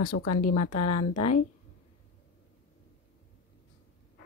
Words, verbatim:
masukkan di mata rantai.